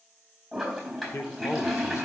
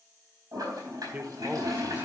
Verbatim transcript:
Here's the small one.